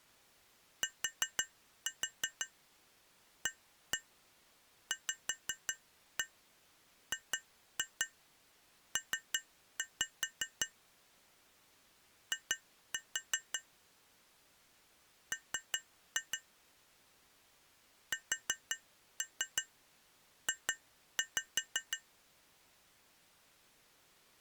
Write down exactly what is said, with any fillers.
(no speech)